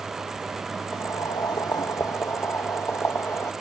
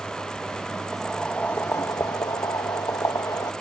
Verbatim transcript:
(no speech)